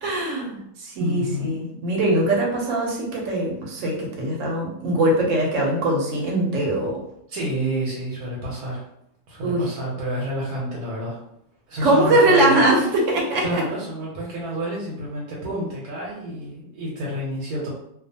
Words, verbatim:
Sí, sí. Mira, ¿y nunca te ha pasado así que te, no sé, que te hayas dado un golpe que hayas quedado inconsciente o... Sí, sí, suele pasar. Suele Uy, pasar, pero es relajante, la verdad. Esos son ¿cómo que golpes que, relajante? claro, son golpes que no duelen, simplemente pum, te caes y, y te reinició todo.